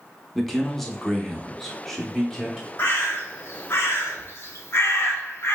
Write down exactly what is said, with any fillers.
The kennels of greyhounds should be kept